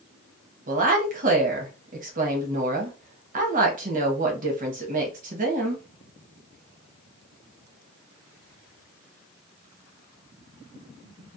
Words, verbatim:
"Well, I declare!" exclaimed Nora. "I'd like to know what difference it makes to them."